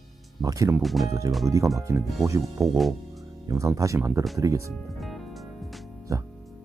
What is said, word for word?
막히는 부분에서 제가 어디가 막히는지 보시고 보고 영상 다시 만들어 드리겠습니다. 자,